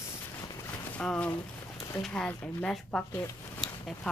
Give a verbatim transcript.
Um, it has a mesh pocket, a pocket